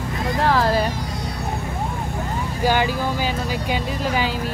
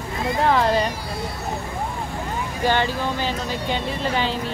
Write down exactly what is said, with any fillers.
मज़ा आ रहा है। गाड़ियों में इन्होंने कैंडीज लगाई हुई